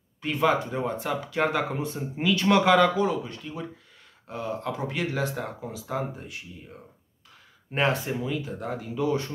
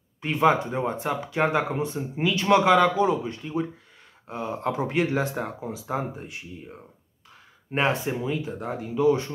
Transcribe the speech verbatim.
privat de WhatsApp, chiar dacă nu sunt nici măcar acolo câștiguri, apropierile astea constantă și neasemuită, da? Din douăzeci și unu